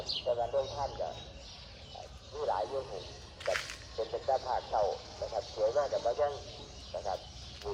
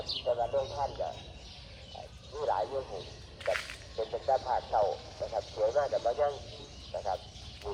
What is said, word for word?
แต่ว่าโดยท่านจะมีหลายอยู่ถึงเป็นเจ้าภาพเช่านะครับสวยมากแต่บางอย่างนะครับ